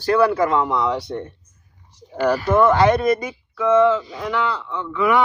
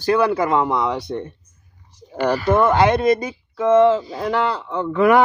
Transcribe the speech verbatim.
સેવન કરવામાં આવે છે. તો આયુર્વેદિક એના ઘણા